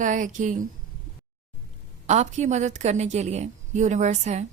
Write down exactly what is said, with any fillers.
है कि आपकी मदद करने के लिए यूनिवर्स है।